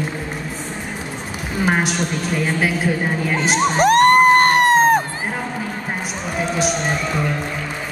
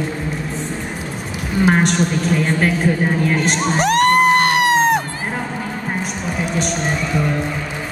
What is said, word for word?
Második helyen Benkő Dániel István és Alexandra az Eraknék Táncsport Egyesületből.